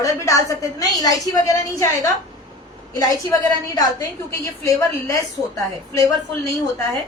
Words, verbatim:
Powder भी डाल सकते थे। नहीं, इलायची वगैरह नहीं जाएगा, इलायची वगैरह नहीं डालते हैं क्योंकि ये फ्लेवर लेस होता है, फ्लेवरफुल नहीं होता है।